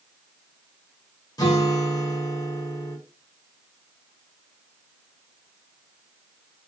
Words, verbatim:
(no speech)